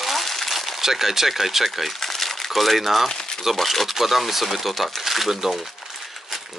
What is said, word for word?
Czekaj, czekaj, czekaj. Kolejna. Zobacz, odkładamy sobie to tak. Tu będą